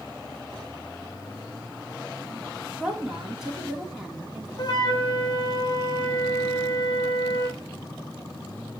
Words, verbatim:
From now to the little hammer.